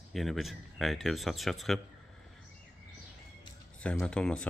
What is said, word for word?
Yeni bir həyət evi satışa çıxıb. Zəhmət olmasa